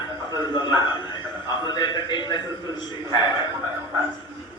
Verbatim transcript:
আপনাদের একটা ten licence করে হ্যাঁ